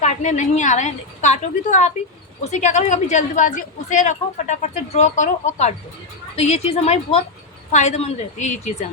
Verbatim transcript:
काटने नहीं आ रहे हैं, काटोगी तो आप ही, उसे क्या करो, कभी जल्दबाजी, उसे रखो, फटाफट से ड्रॉ करो और काट दो। तो ये चीज़ हमारी बहुत फ़ायदेमंद रहती है, ये चीज़ें